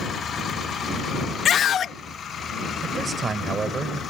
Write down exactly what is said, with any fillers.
This time, however,